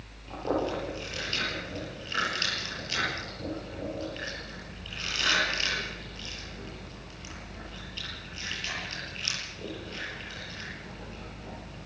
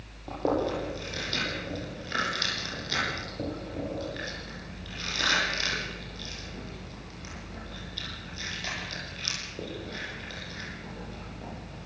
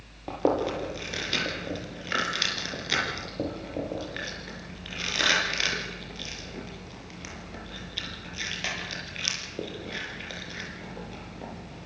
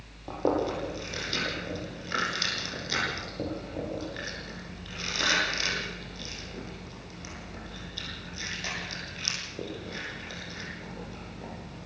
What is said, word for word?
(no speech)